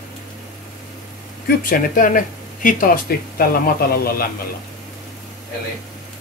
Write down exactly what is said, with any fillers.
Kypsennetään ne hitaasti tällä matalalla lämmöllä. Eli